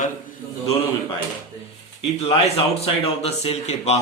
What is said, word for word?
दोनों में पाए जाते हैं। It lies outside of the cell के बाहर